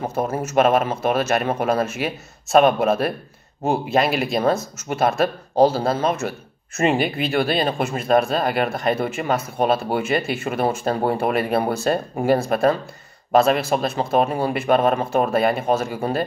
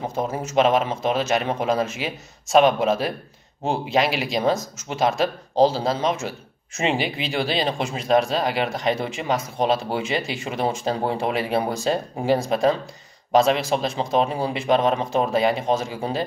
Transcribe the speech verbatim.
miqdorining uch baravari miqdorida jarima qo'llanilishiga sabab bo'ladi. Bu yangilik emas, ushbu tartib oldindan mavjud. Shuningdek, videoda yana qo'shimcha tarzda agarda haydovchi mastlik holati bo'yicha tekshiruvdan o'tishdan bo'yin tovlaydigan bo'lsa, unga nisbatan bazaviy hisoblash miqdorining o'n besh baravari miqdorida, ya'ni hozirgi kunda